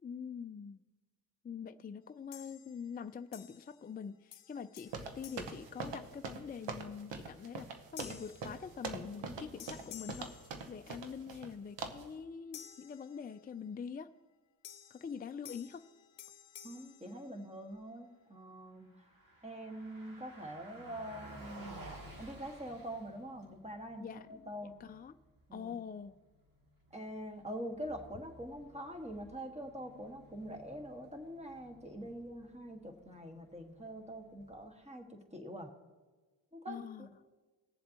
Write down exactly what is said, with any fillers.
Ừm. Ừm, vậy thì nó cũng, ơ, nằm trong tầm kiểm soát của mình. Khi mà chị tự ti thì chị có gặp cái vấn đề gì chị cảm thấy là nó bị vượt quá cái tầm cái kiểm soát của mình hông? Về an ninh hay là về cái những cái vấn đề khi mà mình đi á, có cái gì đáng lưu ý hông? Hông, chị thấy bình thường thôi. Ờ, em có thể, ơ em biết lái xe ô tô mà, đúng hông? Đi qua đó em lái Dạ, ô dạ tô. có. Ờ. Ồ! À, ừ, cái luật của nó cũng hông khó gì mà thuê cái ô tô của nó cũng rẻ nữa, tính ra chị đi, ơ, hai chục ngày mà tiền thuê ô tô cũng cỡ hai chục triệu à, hông Ờ. thấp gì.